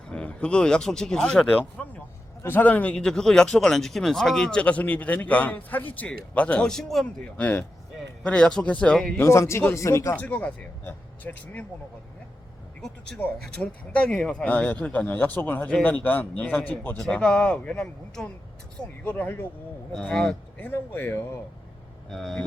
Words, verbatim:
네, 그거 약속 지켜주셔야 돼요. 아, 그럼요. 사장님이 이제 그거 약속을 안 지키면 아, 사기죄가 성립이 되니까. 예, 사기죄예요. 맞아요. 저 신고하면 돼요. 네. 예. 그래 약속했어요. 예, 이거, 영상 찍었으니까. 이거, 이것도 찍어가세요. 네. 제 주민번호거든요. 이것도 찍어요. 저는 당당해요, 사장님. 아, 예, 그러니까요. 약속을 해준다니까 예, 영상 예, 찍고 제가. 제가 왜냐면 운전 특성 이거를 하려고 오늘 예. 다 해놓은 거예요. 예.